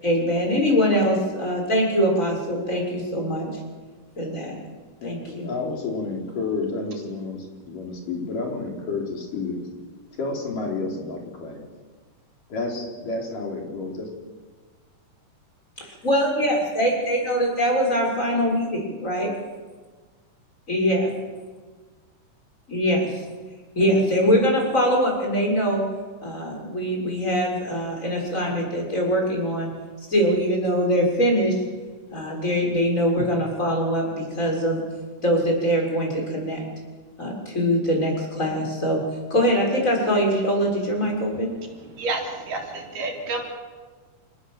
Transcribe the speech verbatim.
Amen. Anyone else? Uh, thank you, Apostle. Thank you so much for that. Thank you. I also want to encourage, I know someone else want to speak, but I want to encourage the students. Tell somebody else about the class. That's that's how it goes. That's well, yes, they, they know that that was our final meeting, right? Yeah. Yes. Yes. And we're going to follow up, and they know uh, we, we have uh, an assignment that they're working on still, even though they're finished. Uh, they, they know we're going to follow up because of those that they're going to connect uh, to the next class. So go ahead. I think I saw you, Shola. Did your mic open? Yes, yes, it did. Good